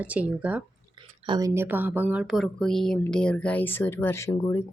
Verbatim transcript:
ചെയ്യുക. അവൻ്റെ പാപങ്ങൾ പൊറുക്കുകയും ദീർഘായുസ്സ് ഒരു വർഷം കൂടി